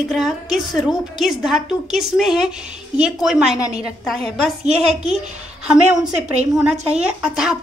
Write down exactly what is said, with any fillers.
ग्रह किस रूप, किस धातु, किस में है, ये कोई मायना नहीं रखता है। बस ये है कि हमें उनसे प्रेम होना चाहिए, अथाह